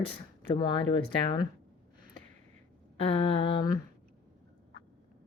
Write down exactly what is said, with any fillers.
The wand was down. Um,